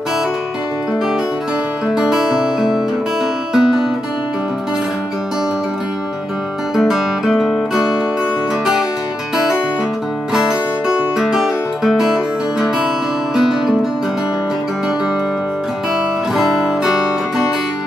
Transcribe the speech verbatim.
(no speech)